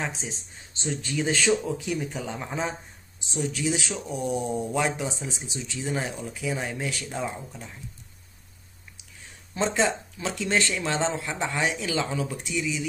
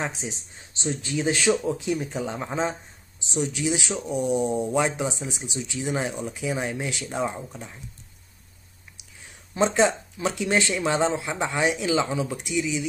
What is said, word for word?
access soo jiidasho oo chemical ah macna soo jiidasho oo white blood cells soo jiidanayo oo la keenayo meeshii dhaawac uu ka dhacay marka markii meesha imaadaan waxa dhacay in la cuno bacteria